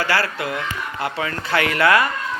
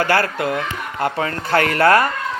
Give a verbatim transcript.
पदार्थ आपण खायला